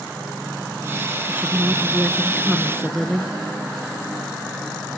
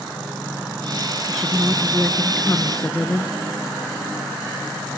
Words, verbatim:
You should not have let him come, Sir William.